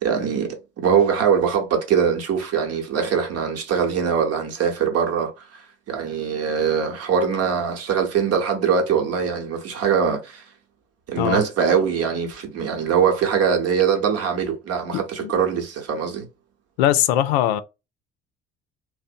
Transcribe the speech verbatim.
يعني وهو بحاول بخبط كده نشوف يعني في الآخر احنا هنشتغل هنا ولا هنسافر برا. يعني آه، حوار ان انا اشتغل فين ده لحد دلوقتي والله يعني مفيش حاجة اه. مناسبة قوي يعني في دماغي. يعني لو هو في حاجة اللي هي ده, ده اللي هعمله، لا ما خدتش القرار لسه، فاهم قصدي؟ لا الصراحة